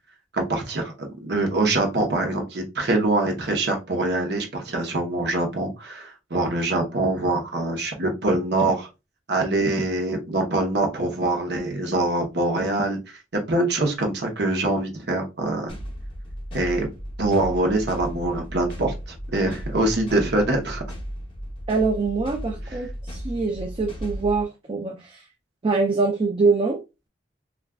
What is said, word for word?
Comme partir euh, au Japon, par exemple, qui est très loin et très cher pour y aller, je partirais sûrement au Japon, voir le Japon, voir euh, ch- le pôle Nord, aller dans le pôle Nord pour voir les aurores boréales. Il y a plein de choses comme ça que j'ai envie de faire. euh, et pouvoir voler, ça va m'ouvrir plein de portes. Et aussi des fenêtres. Alors moi, par contre, si j'ai ce pouvoir pour, par exemple, demain,